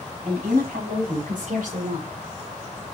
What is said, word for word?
and in a capital you can scarcely lie.